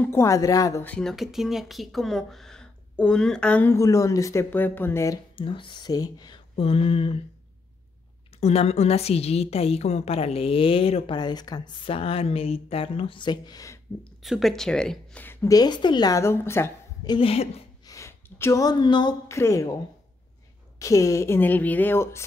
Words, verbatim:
un cuadrado, sino que tiene aquí como un ángulo donde usted puede poner, no sé, un, una, una sillita ahí como para leer o para descansar, meditar, no sé. Súper chévere. De este lado, o sea, el, yo no creo que en el video